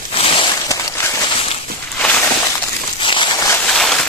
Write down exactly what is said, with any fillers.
(no speech)